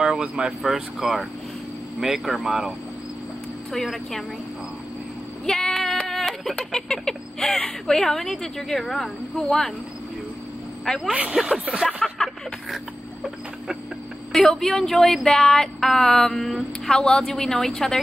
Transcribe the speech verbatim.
car was my first car? Make or model? Toyota Camry. Oh, man. Yeah! Wait, how many did you get wrong? Who won? You. I won? No, stop! We hope you enjoyed that. Um, how well do we know each other?